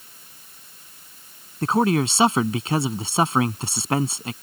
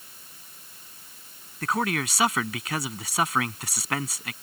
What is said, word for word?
The courtiers suffered because of the suffering, the suspense,